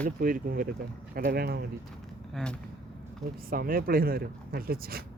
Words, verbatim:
പോയിരിക്കും വെറുതെ കട കാണാൻ വേണ്ടിയിട്ട് സമയപ്പളേന്ന് വരും നട്ടുച്ച